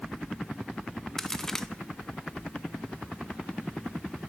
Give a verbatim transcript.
(no speech)